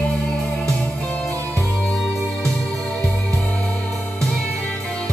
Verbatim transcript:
(no speech)